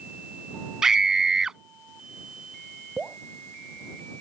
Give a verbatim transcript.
(no speech)